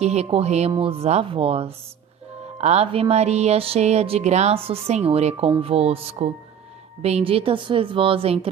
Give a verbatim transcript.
que recorremos a vós. Ave Maria, cheia de graça, o Senhor é convosco. Bendita sois vós entre